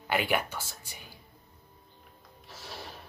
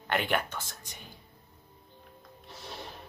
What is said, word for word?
Arigato, sensei.